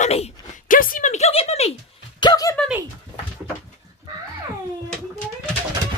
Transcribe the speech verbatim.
Mummy! Go see Mummy! Go get Mummy! Go get Mummy! Hi!